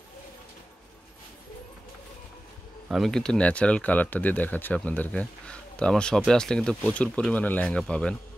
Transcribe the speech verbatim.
আমি কিন্তু ন্যাচারাল কালারটা দিয়ে দেখাচ্ছি আপনাদেরকে। তো আমার শপে আসলে কিন্তু প্রচুর পরিমাণে লেহেঙ্গা পাবেন।